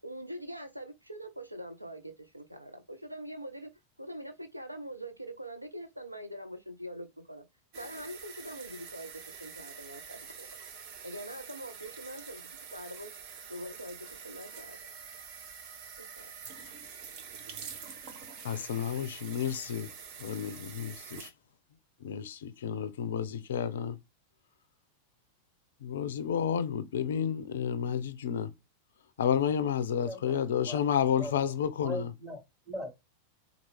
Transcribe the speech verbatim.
اونجا دیگه عصبی شدم، پا شدم تارگتشون کردم، پا شدم یه مدلی گفتم اینا فکر کردم مذاکره کننده گرفتن من دارم باشون دیالوگ میکنم، بعد من پا شدم اونجوری تارگتشون کردم. اگر نه اصلا موافقی من شد برای دوباره تارگتشون نکردم. خسته نباشی. مرسی مرسی مرسی کنارتون بازی کردم. بازی با حال بود. ببین مجید جونم، اول من یه معذرت خواهی داشتم ابوالفضل بکنم.